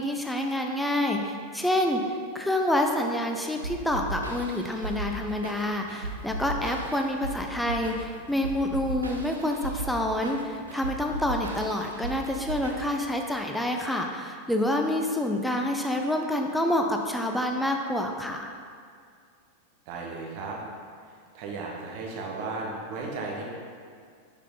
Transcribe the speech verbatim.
ที่ใช้งานง่ายเช่นเครื่องวัดสัญญาณชีพที่ต่อกับมือถือธรรมดาธรรมดาแล้วก็แอปควรมีภาษาไทยเมนูไม่ควรซับซ้อนถ้าไม่ต้องต่อเน็ตตลอดก็น่าจะช่วยลดค่าใช้จ่ายได้ค่ะหรือว่ามีศูนย์กลางให้ใช้ร่วมกันก็เหมาะกับชาวบ้านมากกว่าค่ะได้เลยครับถ้าอยากจะให้ชาวบ้านไว้ใจ